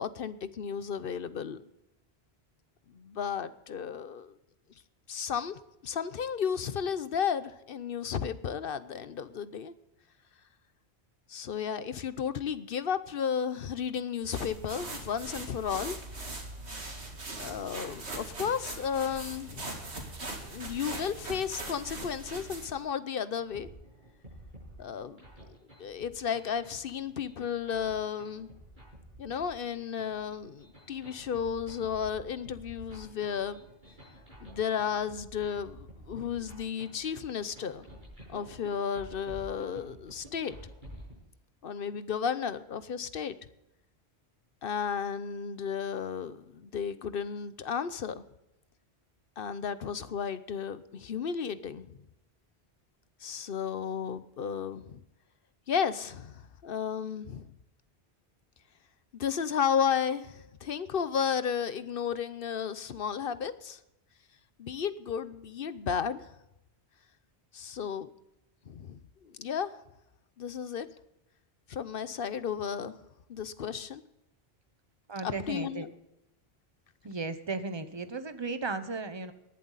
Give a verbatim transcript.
authentic news available, but uh, some something useful is there in newspaper at the end of the day. So yeah, if you totally give up uh, reading newspaper once and for all, uh, of course um, you will face consequences in some or the other way. Uh, it's like I've seen people, um, you know, in uh, T V shows or interviews where they're asked uh, who's the chief minister of your uh, state, or maybe governor of your state, and uh, they couldn't answer, and that was quite uh, humiliating. So uh, yes, um, this is how I think over uh, ignoring uh, small habits, be it good, be it bad. So yeah, this is it from my side over this question. Uh, Up to you. Definitely. Yes, definitely. It was a great answer, you know.